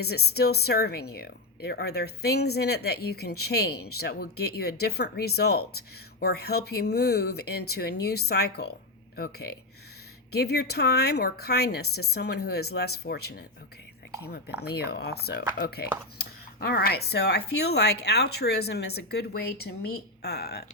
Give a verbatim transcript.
Is it still serving you? Are there things in it that you can change that will get you a different result or help you move into a new cycle? Okay. Give your time or kindness to someone who is less fortunate. Okay, that came up in Leo also. Okay. All right, so I feel like altruism is a good way to meet uh,